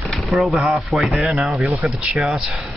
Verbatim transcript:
We're over halfway there now if you look at the chart.